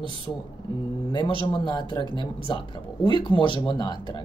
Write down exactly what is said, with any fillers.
ne možemo natrag, ne, zapravo, uvijek možemo natrag.